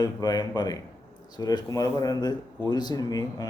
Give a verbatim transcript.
അഭിപ്രായം പറയും. സുരേഷ് കുമാർ പറയുന്നത് ഒരു സിനിമയും